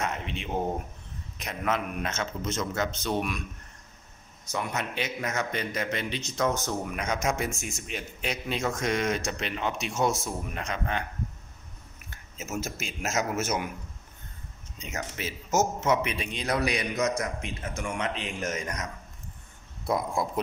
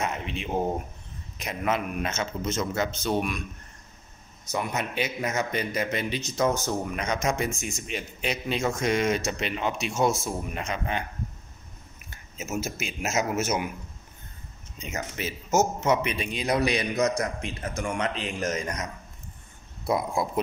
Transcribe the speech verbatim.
ถ่ายวิดีโอ Canon นะครับคุณผู้ชมครับซูม สองพันเอ็กซ์ นะครับเป็นแต่เป็นดิจิตอลซูมนะครับถ้าเป็น สี่สิบเอ็ดเอ็กซ์ นี่ก็คือจะเป็นออปติคอลซูมนะครับอ่ะเดี๋ยวผมจะปิดนะครับคุณผู้ชมนี่ครับปิดปุ๊บพอปิดอย่างนี้แล้วเลนก็จะปิดอัตโนมัติเองเลยนะครับก็ขอบคุณ